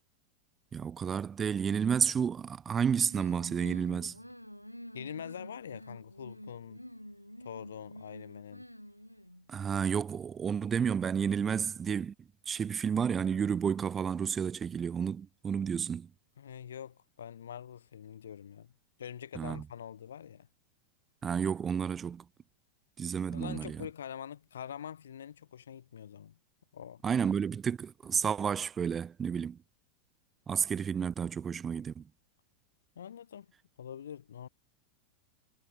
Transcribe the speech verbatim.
Ya o kadar değil. Yenilmez şu hangisinden bahsediyorsun Yenilmez? Yenilmezler var ya kanka, Hulk'un, Thor'un, Iron Man'in. Ha yok onu demiyorum ben. Yenilmez diye şey bir film var ya hani Yuri Boyka falan Rusya'da çekiliyor. Onu onu mu diyorsun? He, yok, ben Marvel filmi diyorum ya. Örümcek Ha, Adam falan oldu var ya. ha yok onlara çok izlemedim Onların onları çok ya. böyle kahramanlık, kahraman filmlerinin çok hoşuna gitmiyor o zaman. O. Aynen böyle bir tık savaş böyle ne bileyim. Askeri filmler daha çok hoşuma gidiyor. Anladım. Olabilir. No.